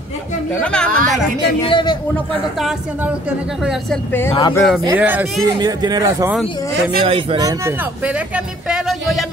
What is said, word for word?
Es que mire, ah, es que mire, uno cuando está haciendo algo tiene que arreglarse el pelo. Ah, pero mire, sí, mire, tiene razón, sí, se mira diferente. No, no, no, pero es que mi pelo yo ya me